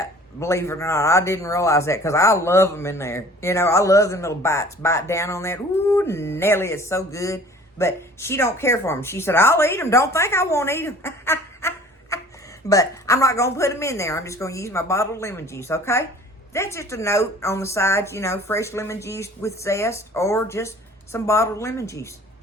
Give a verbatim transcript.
Believe it or not, I didn't realize that because I love them in there. You know, I love them little bites. Bite down on that. Ooh, Nellie is so good. But she don't care for them. She said, I'll eat them. Don't think I won't eat them. But I'm not going to put them in there. I'm just going to use my bottled lemon juice, okay? That's just a note on the side, you know, fresh lemon juice with zest or just some bottled lemon juice.